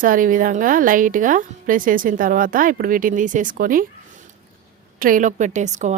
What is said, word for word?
ఒకసారి ఈ విధంగా లైట్గా ప్రెస్ చేసిన తర్వాత ఇప్పుడు వీటిని తీసేసుకొని ట్రేలోకి పెట్టేసుకోవాలి.